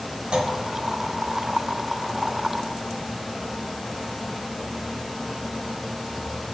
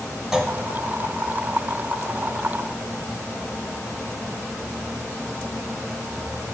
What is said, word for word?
(no speech)